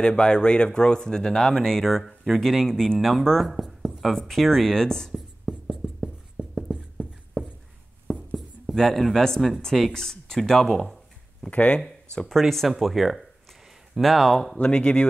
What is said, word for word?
by a rate of growth in the denominator, you're getting the number of periods that investment takes to double. Okay? So pretty simple here. Now, let me give you